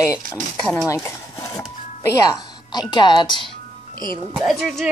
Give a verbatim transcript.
I'm kind of like, but yeah, I got a legendary